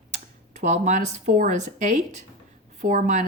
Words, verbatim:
twelve minus four is eight. four minus